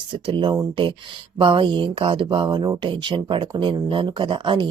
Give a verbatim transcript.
స్థితుల్లో ఉంటే బావ ఏం కాదు బావ నువ్వు టెన్షన్ పడకు నేనున్నాను కదా అని